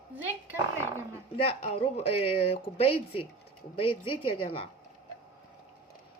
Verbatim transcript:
زيت كام يا جماعه؟ لا ربع آه كوبايه زيت، كوبايه زيت يا جماعه.